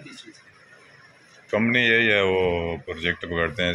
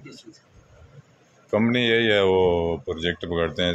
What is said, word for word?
Company यही है, वो प्रोजेक्ट पकड़ते हैं।